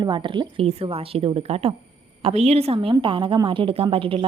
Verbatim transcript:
വാട്ടറിൽ face wash ചെയ്ത് കൊടുക്കുക കേട്ടോ. അപ്പോൾ ഈ ഒരു സമയം ടാനൊക്കെ മാറ്റിയെടുക്കാൻ പറ്റിയിട്ടുള്ള